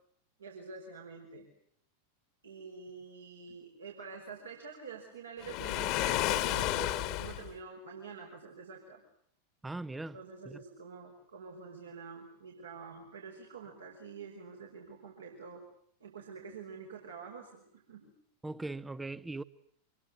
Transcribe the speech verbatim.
y así sucesivamente. Y eh, para estas fechas, videos finales de termino mañana, para ser exacta. Ah, mira. Entonces mira. Es como, como funciona mi trabajo. Pero sí, como tal, sí decimos de tiempo completo en cuestión de que ese es mi único trabajo. Sí. Ok, ok. Y